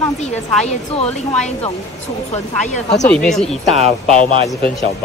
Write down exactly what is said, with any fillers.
让自己的茶叶做另外一种储存茶叶的方法。它这里面是一大包吗？还是分小包？